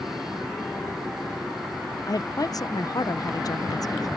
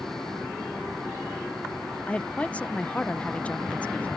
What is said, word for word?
I had quite set my heart on how to jump against my